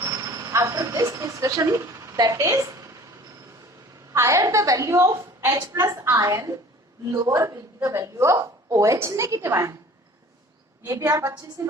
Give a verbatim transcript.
After this discussion, that is, higher the value of H plus ion, lower will be the value of OH negative ion. ये भी आप अच्छे से